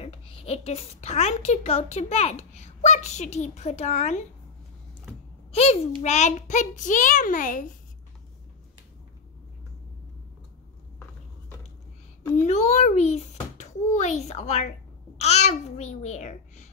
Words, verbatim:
It is time to go to bed. What should he put on? His red pajamas. Nori's toys are everywhere.